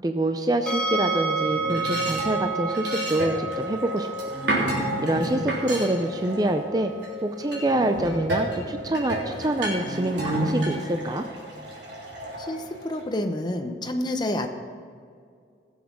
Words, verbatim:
그리고 씨앗 심기라든지 곤충 관찰 같은 실습도 직접 해보고 싶고, 이런 실습 프로그램을 준비할 때 꼭 챙겨야 할 점이나 또 추천하, 추천하는 진행 방식이 있을까? 실습 프로그램은 참여자의